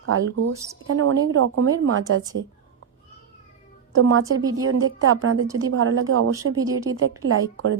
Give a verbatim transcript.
কালঘোষ, এখানে অনেক রকমের মাছ আছে। তো মাছের ভিডিও দেখতে আপনাদের যদি ভালো লাগে অবশ্যই ভিডিওটিতে একটা লাইক করে